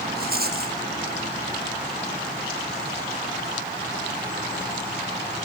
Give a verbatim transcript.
(no speech)